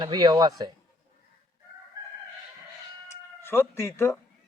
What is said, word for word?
বিয়েও আছে। সত্যি তো